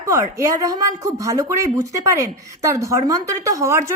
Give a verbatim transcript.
পর এ আর রহমান খুব ভালো করেই বুঝতে পারেন তার ধর্মান্তরিত হওয়ার জন্য